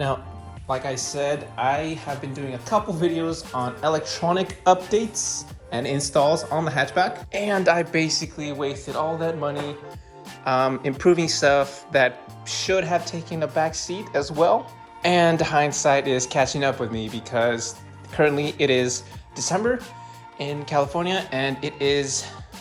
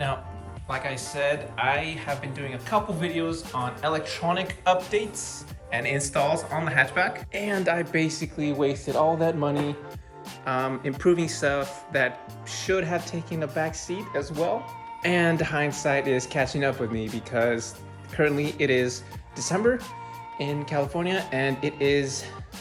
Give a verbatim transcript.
Now, like I said, I have been doing a couple videos on electronic updates and installs on the hatchback, and I basically wasted all that money um, improving stuff that should have taken a back seat as well. And hindsight is catching up with me because currently it is December in California and it is